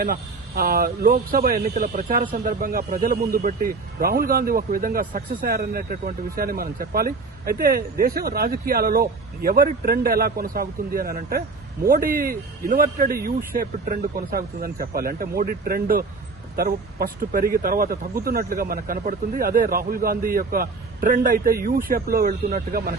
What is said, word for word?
ఆయన లోక్సభ ఎన్నికల ప్రచార సందర్భంగా ప్రజల ముందు పెట్టి రాహుల్ గాంధీ ఒక విధంగా సక్సెస్ అయ్యారనేటటువంటి విషయాన్ని మనం చెప్పాలి. అయితే దేశ రాజకీయాలలో ఎవరి ట్రెండ్ ఎలా కొనసాగుతుంది అని అంటే Modi inverted U shape trend కొనసాగుతుందని చెప్పాలి. అంటే మోడీ ట్రెండ్ ఫస్ట్ పెరిగి తర్వాత తగ్గుతున్నట్లుగా మనకు కనపడుతుంది. అదే రాహుల్ గాంధీ యొక్క ట్రెండ్ అయితే యూ షేప్ లో వెళ్తున్నట్టుగా మనకు